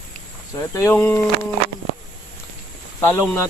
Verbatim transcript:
So ito yung talong natin.